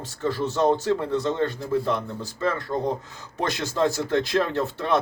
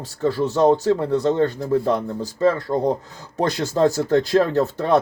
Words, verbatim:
Скажу, за оцими незалежними даними, з першого по шістнадцяте червня втрати